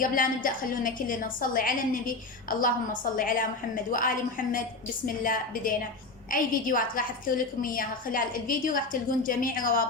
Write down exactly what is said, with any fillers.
قبل لا نبدأ خلونا كلنا نصلي على النبي. اللهم صل على محمد وآل محمد. بسم الله بدينا. أي فيديوهات راح أذكر لكم إياها خلال الفيديو راح تلقون جميع روابط